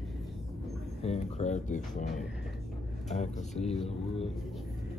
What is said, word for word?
Handcrafted from Acacia wood.